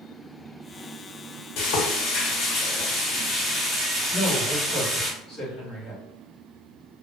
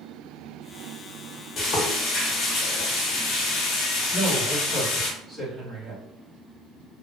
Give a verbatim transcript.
No, that's perfect, said Henriette.